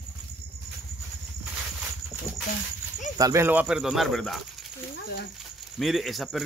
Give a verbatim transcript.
Tal vez lo va a perdonar, ¿verdad? Mire, esa perrita